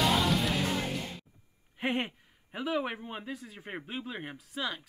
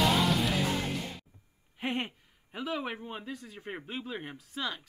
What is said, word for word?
Hey, hello everyone, this is your favorite Blue Blur himself,